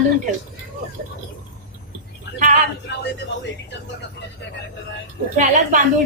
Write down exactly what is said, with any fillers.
ठेव हा ह्यालाच बांधून